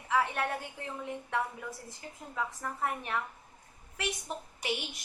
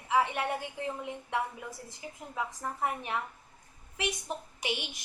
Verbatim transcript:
uh, ilalagay ko yung link down below sa description box ng kanyang Facebook page.